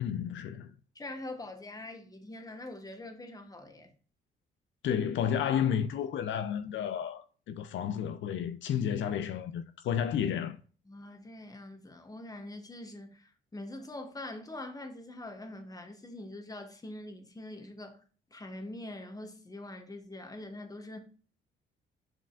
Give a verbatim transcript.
嗯，是的。居然还有保洁阿姨，天呐，那我觉得这个非常好的耶。对，保洁阿姨每周会来我们的这个房子，会清洁一下卫生，就是拖一下地这样。啊，这个样子，我感觉确实每次做饭，做完饭其实还有一个很烦的事情，就是要清理，清理这个台面，然后洗碗这些，而且它都是